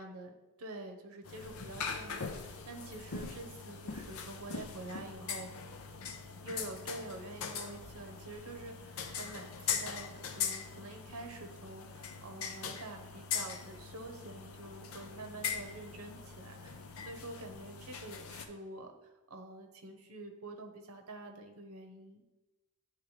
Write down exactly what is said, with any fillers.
的，对，就是接触比较深。但其实这次就是从国内回来以后，因为有队友愿意跟我一起，其实就是我每次在嗯，可能一开始就嗯我打比较的休闲，就会慢慢的认真起来。所以说，我感觉这个也是我呃情绪波动比较大的一个原因。